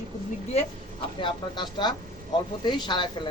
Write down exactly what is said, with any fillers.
দিক দিয়ে আপনি আপনার কাজটা অল্পতেই সারায় ফেলেন।